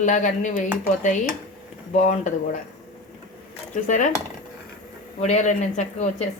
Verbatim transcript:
లాగా అన్నీ వేగిపోతాయి, బాగుంటుంది కూడా. చూసారా వడియాలు నేను చక్కగా వచ్చేసి